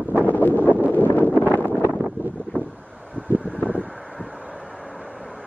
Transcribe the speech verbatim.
(no speech)